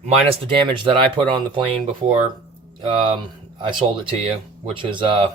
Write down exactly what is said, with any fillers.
minus the damage that I put on the plane before um, I sold it to you, which was uh,